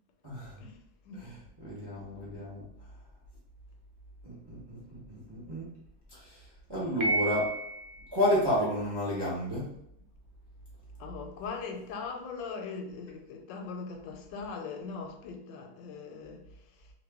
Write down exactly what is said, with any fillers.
Vediamo, vediamo. Allora, quale tavolo non ha le gambe? Oh, quale tavolo? Il, il tavolo catastale? No, aspetta. eh,